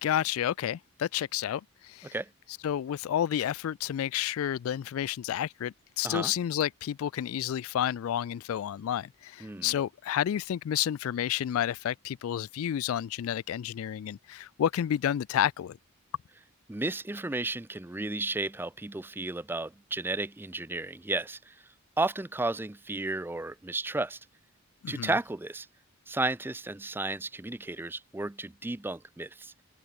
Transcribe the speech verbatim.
Gotcha. Okay, that checks out. Okay. So, with all the effort to make sure the information's accurate, it still Uh-huh. seems like people can easily find wrong info online. Hmm. So, how do you think misinformation might affect people's views on genetic engineering and what can be done to tackle it? Misinformation can really shape how people feel about genetic engineering, yes, often causing fear or mistrust. To Hmm. tackle this, scientists and science communicators work to debunk myths